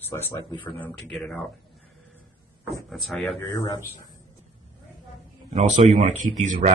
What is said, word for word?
it's less likely for them to get it out. That's how you have your ear wraps. And also you want to keep these wraps